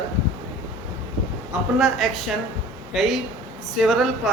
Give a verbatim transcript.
अपना एक्शन कई सेवरल